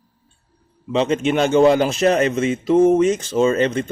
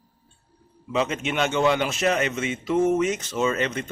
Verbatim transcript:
Bakit ginagawa lang siya every two weeks or every